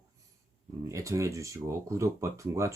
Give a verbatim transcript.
애청해 주시고 구독 버튼과